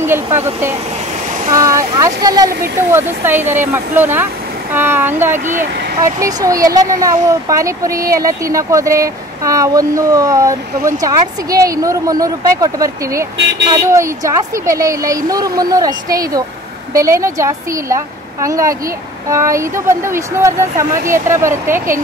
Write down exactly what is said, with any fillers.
Help ಆಗುತ್ತೆ. ಹಾಸ್ಟೆಲಲ್ಲಿ ಬಿಟ್ಟು ಓದಿಸ್ತಾ ಇದ್ದಾರೆ ಮಕ್ಕಳನ್ನ. ಹಂಗಾಗಿ ಅಟ್ಲೀಸ್ಟು ಎಲ್ಲನೂ ನಾವು ಪಾನಿಪುರಿ ಎಲ್ಲ ತಿನ್ನೋಕ್ಕೋದ್ರೆ ಒಂದು ಒಂದು ಚಾಟ್ಸ್ಗೆ ಇನ್ನೂರು ಮುನ್ನೂರು ರೂಪಾಯಿ ಕೊಟ್ಟು ಬರ್ತೀವಿ. ಅದು ಜಾಸ್ತಿ ಬೆಲೆ ಇಲ್ಲ, ಇನ್ನೂರು ಮುನ್ನೂರು ಅಷ್ಟೇ, ಇದು ಬೆಲೆನೂ ಜಾಸ್ತಿ ಇಲ್ಲ. ಹಂಗಾಗಿ ಇದು ಬಂದು ವಿಷ್ಣುವರ್ಧನ್ ಸಮಾಧಿ ಹತ್ರ ಬರುತ್ತೆ.